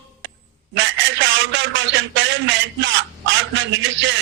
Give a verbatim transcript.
मैं ऐसा order person करे, मैं इतना आत्मनिश्चय